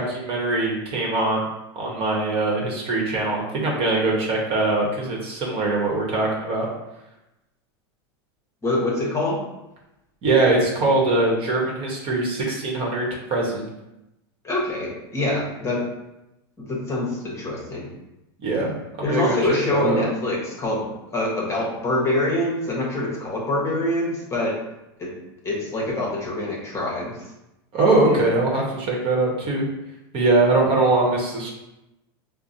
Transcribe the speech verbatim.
documentary came on on my uh, History channel. I think I'm gonna go check that out because it's similar to what we're talking about. What, what's it called? Yeah, it's called uh, German History sixteen hundred to Present. Okay, yeah, that that sounds interesting. Yeah, I'm There's gonna go also a check that show on out. Netflix called uh, about barbarians. I'm not sure if it's called Barbarians, but it, it's like about the Germanic tribes. Oh, okay. I'll have to check that out too. But yeah, I don't I don't want to miss this